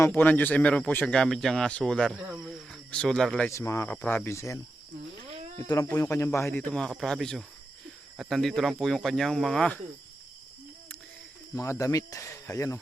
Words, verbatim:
Ang po ng Diyos ay meron po siyang gamit yung uh, solar solar lights mga ka-province. Ayan. Ito lang po yung kanyang bahay dito mga ka-province. Oh. At nandito lang po yung kanyang mga mga damit. Ayan oh.